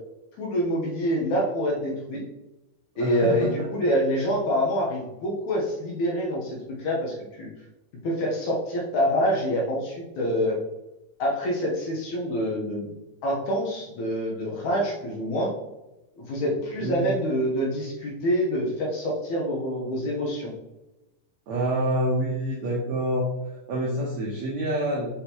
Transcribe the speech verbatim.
tout le mobilier est là pour être détruit et heu et du coup, les les gens apparemment arrivent beaucoup à se libérer dans ces trucs-là parce que tu tu peux faire sortir ta rage et ensuite, heu, après cette session de de intense de de rage plus ou moins, vous êtes plus à même Oui. de de discuter, de faire sortir vos vos vos émotions. Ah oui, d'accord. Ah mais ça, c'est génial!